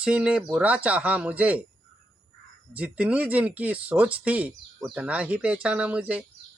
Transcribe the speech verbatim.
किसी ने बुरा चाहा मुझे, जितनी जिनकी सोच थी उतना ही पहचाना मुझे।